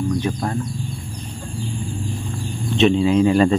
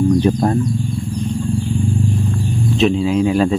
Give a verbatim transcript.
Japan. Diyan hinahinay lang